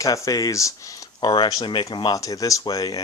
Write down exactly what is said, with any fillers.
cafes are actually making mate this way,